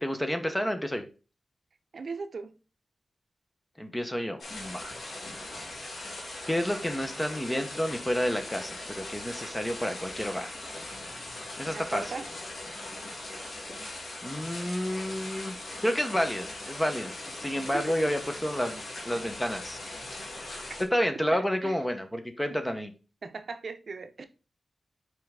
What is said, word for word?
¿Te gustaría empezar o empiezo yo? Empieza tú. Empiezo yo. Va. ¿Qué es lo que no está ni dentro ni fuera de la casa, pero que es necesario para cualquier hogar? Esa está fácil. Mm, creo que es válido, es válido. Sin embargo, yo había puesto las, las ventanas. Está bien, te la voy a poner como buena, porque cuenta también.